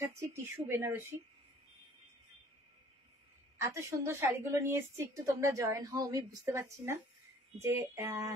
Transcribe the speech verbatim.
দেখাচ্ছি টিস্যু বেনারসি। এত সুন্দর শাড়িগুলো নিয়ে এসেছি, একটু তোমরা জয়েন হও। আমি বুঝতে পারছি না যে